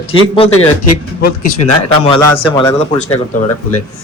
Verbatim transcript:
ঠিক বলতে গেলে ঠিক বলতে কিছুই না, এটা ময়লা আছে, ময়লাগুলো পরিষ্কার করতে হবে খুলে।